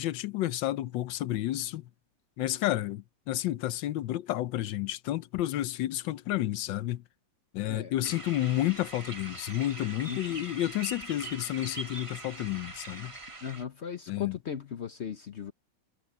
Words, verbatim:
já tinha conversado um pouco sobre isso, mas, cara, assim, tá sendo brutal pra gente, tanto para os meus filhos quanto pra mim, sabe? É, É. eu sinto muita falta deles, muita, muita, e, e eu tenho certeza que eles também sentem muita falta minha, sabe? Aham. Faz quanto tempo que vocês se divorciaram?